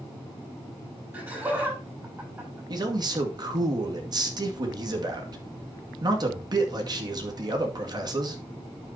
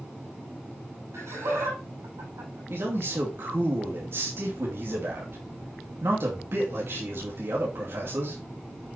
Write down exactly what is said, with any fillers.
He's always so cool and stiff when he's about. Not a bit like she is with the other professors.